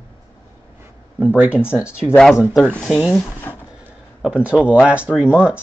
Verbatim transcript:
Been breaking since two thousand thirteen, up until the last three months.